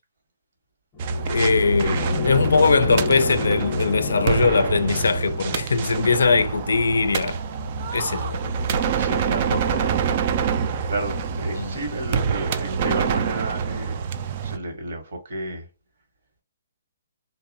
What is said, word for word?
eh, es un poco que entorpece el, el- el desarrollo del aprendizaje, porque se empiezan a discutir y a... ese. Claro, eh, sí, el, el- es curioso, ¿verdad? Eh, pues el, el enfoque